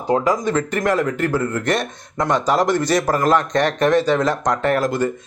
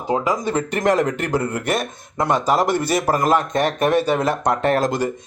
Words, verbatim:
தொடர்ந்து வெற்றி மேலே வெற்றி பெற்று இருக்கு. நம்ம தளபதி விஜய் படங்கள்லாம் கேட்கவே தேவையில்லை, பட்டை கிளப்புது.